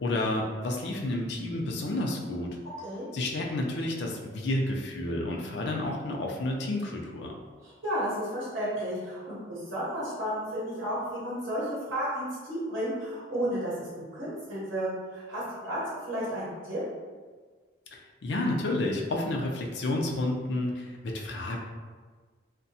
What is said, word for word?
Oder was lief in dem Team besonders gut? Sie stärken natürlich das Wir-Gefühl und fördern auch eine offene Teamkultur. Ja, das ist verständlich. Und besonders spannend finde ich auch, wie man solche Fragen ins Team bringt, ohne dass es gekünstelt wirkt. Hast du dazu vielleicht einen Tipp? Ja, natürlich, offene Reflexionsrunden mit Fragen